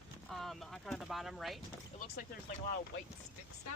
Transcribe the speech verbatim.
um, on kind of the bottom right. It looks like there's like a lot of white sticks down